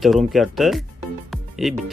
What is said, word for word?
bitta romka artda e bitta